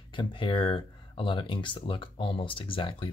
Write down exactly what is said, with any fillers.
compare a lot of inks that look almost exactly